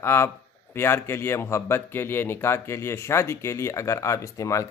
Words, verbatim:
आप प्यार के लिए, मोहब्बत के लिए, निकाह के लिए, शादी के लिए अगर आप इस्तेमाल